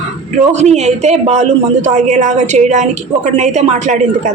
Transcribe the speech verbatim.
రోహిణి అయితే బాలు మందు తాగేలాగా చేయడానికి ఒకడినైతే మాట్లాడింది కదా.